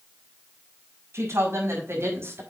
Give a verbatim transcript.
She told them that if they didn't stop